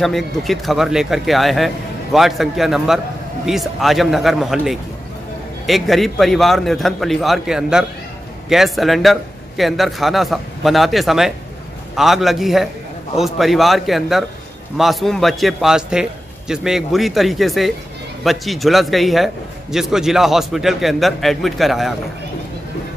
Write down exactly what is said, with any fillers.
हम एक दुखित खबर लेकर के आए हैं वार्ड संख्या नंबर बीस आजमनगर मोहल्ले की। एक गरीब परिवार निर्धन परिवार के अंदर गैस सिलेंडर के अंदर खाना बनाते समय आग लगी है और उस परिवार के अंदर मासूम बच्चे पास थे, जिसमें एक बुरी तरीके से बच्ची झुलस गई है, जिसको जिला हॉस्पिटल के अंदर एडमिट कराया गया।